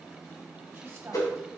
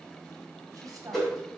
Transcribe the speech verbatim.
She stopped.